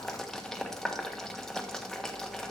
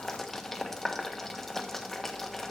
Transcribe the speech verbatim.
(no speech)